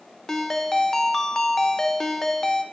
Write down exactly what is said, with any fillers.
(no speech)